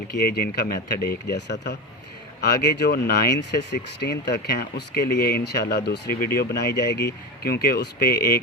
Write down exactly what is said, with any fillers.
किए जिनका मेथड एक जैसा था। आगे जो नाइन से सिक्सटीन तक हैं उसके लिए इंशाल्लाह दूसरी वीडियो बनाई जाएगी, क्योंकि उस पर एक